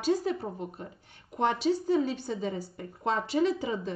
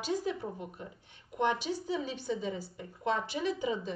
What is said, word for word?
aceste provocări, cu aceste lipse de respect, cu acele trădări,